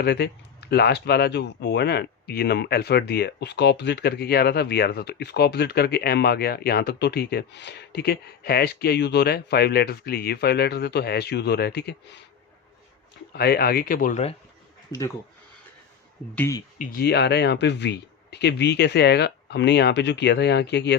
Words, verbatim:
रहे थे, लास्ट वाला जो वो है ना, ये नम अल्फ़ाबेट दिया है, उसका ऑपोजिट करके क्या आ रहा था, वी आ रहा था, तो इसका ऑपोजिट करके एम आ गया। यहाँ तक तो ठीक है। ठीक है, हैश क्या यूज़ हो रहा है, फाइव लेटर्स के लिए ये फाइव लेटर्स है तो हैश यूज़ हो रहा है। ठीक है, आए आगे क्या बोल रहा है, देखो डी ये आ रहा है यहाँ पे वी। ठीक है, वी कैसे आएगा, हमने यहाँ पे जो किया था, यहाँ क्या किया